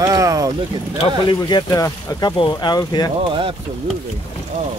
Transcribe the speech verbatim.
Oh, look at that. Hopefully we get uh, a couple out here. Oh, absolutely. Oh.